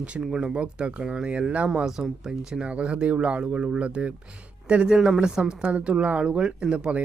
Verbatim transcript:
Pension ഗുണഭോക്താക്കളാണ്. എല്ലാ മാസവും pension അർഹതയുള്ള ആളുകളുള്ളത്. ഇത്തരത്തിൽ നമ്മുടെ സംസ്ഥാനത്തുള്ള ആളുകൾ എന്ന് പറയുന്നത്